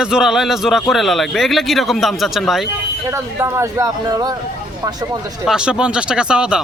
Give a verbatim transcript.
জোড়া লইলে জোড়া করে লাগবে। এগুলা কি রকম দাম চাচ্ছেন ভাই? এটার দাম আসবে আপনার পাঁচশো পঞ্চাশ টাকা। পাঁচশো পঞ্চাশ টাকা চাওয়া দাম।